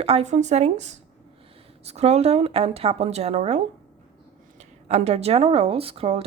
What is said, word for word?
iPhone settings, scroll down and tap on General. Under General, scroll